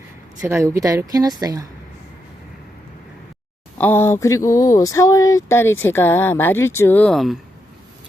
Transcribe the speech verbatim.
제가 여기다 이렇게 해놨어요. 어, 그리고 사월 달에 제가 말일쯤